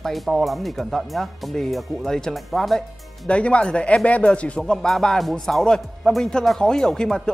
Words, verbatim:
Tay to lắm thì cẩn thận nhá, không thì cụ ra đi chân lạnh toát đấy. Đấy, các bạn thì thấy ép pê ét giờ chỉ xuống còn ba mươi ba bốn mươi sáu thôi. Và mình thật là khó hiểu khi mà